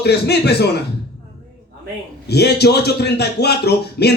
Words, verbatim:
tres mil personas. Amén. Y Hechos ocho treinta y cuatro, mientras